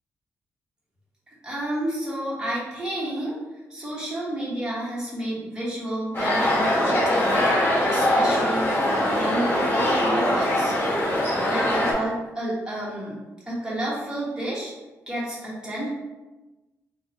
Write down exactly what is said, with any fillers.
Um, so I think social media has made visual very versatile, especially for meaningful rewards. Like a, a, um, a colorful dish gets attention